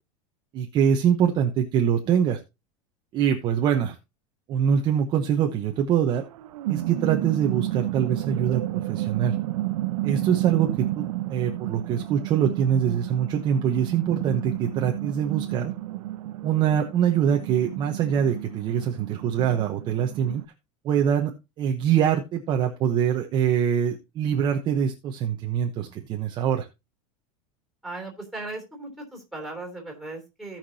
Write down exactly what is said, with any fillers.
y que es importante que lo tengas. Y pues bueno, un último consejo que yo te puedo dar es que trates de buscar tal vez ayuda profesional. Esto es algo que tú, eh, por lo que escucho, lo tienes desde hace mucho tiempo y es importante que trates de buscar una, una ayuda que, más allá de que te llegues a sentir juzgada o te lastimen, puedan eh, guiarte para poder eh, librarte de estos sentimientos que tienes ahora. Ay, no, pues te agradezco mucho tus palabras, de verdad es que